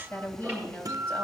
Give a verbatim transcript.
that a weed knows its own.